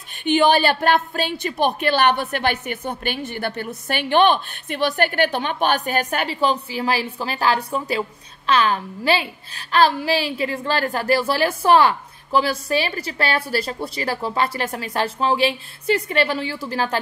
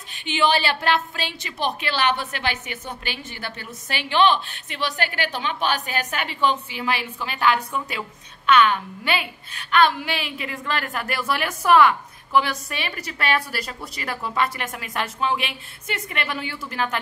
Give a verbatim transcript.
e olha pra frente, porque lá você vai ser surpreendida pelo Senhor. Se você crê, toma posse, recebe e confirma aí nos comentários com teu amém. Amém, queridos, glórias a Deus. Olha só, como eu sempre te peço, deixa a curtida, compartilha essa mensagem com alguém, se inscreva no YouTube Natália